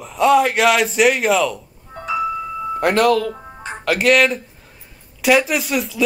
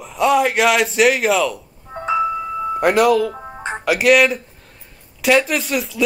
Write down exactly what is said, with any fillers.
Alright guys, there you go. I know, again, Tetris is